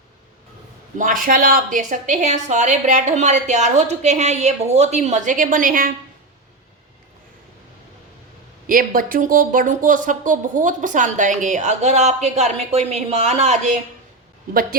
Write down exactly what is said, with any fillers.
माशाल्लाह आप देख सकते हैं सारे ब्रेड हमारे तैयार हो चुके हैं। ये बहुत ही मज़े के बने हैं। ये बच्चों को बड़ों को सबको बहुत पसंद आएंगे। अगर आपके घर में कोई मेहमान आ जाए, बच्चे